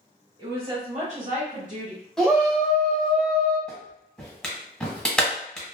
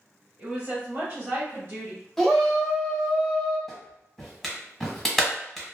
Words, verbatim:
It was as much as I could do to